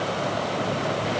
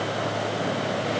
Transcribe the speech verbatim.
(no speech)